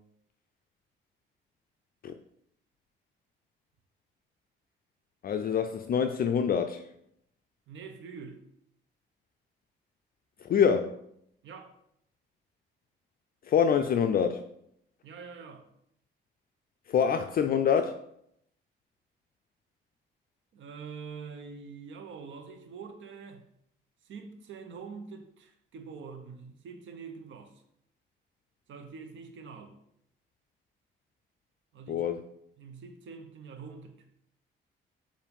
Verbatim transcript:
Also das ist neunzehnhundert. Nee, früher. Früher? Ja. Vor neunzehnhundert? Ja, ja, ja. Vor achtzehnhundert? Äh, jawohl, also ich wurde siebzehnhundert geboren. siebzehn irgendwas. Sag ich dir jetzt nicht genau. Also Boah. Im siebzehnten Jahrhundert.